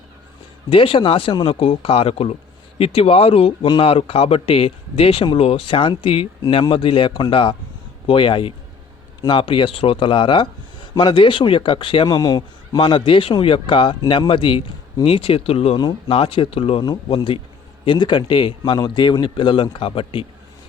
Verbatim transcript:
దేశ నాశనమునకు కారకులు. ఇటివారు ఉన్నారు కాబట్టి దేశంలో శాంతి నెమ్మది లేకుండా పోయాయి. నా ప్రియ శ్రోతలారా, మన దేశం యొక్క క్షేమము, మన దేశం యొక్క నెమ్మది నీ చేతుల్లోనూ నా చేతుల్లోనూ ఉంది. ఎందుకంటే మనం దేవుని పిల్లలం కాబట్టి.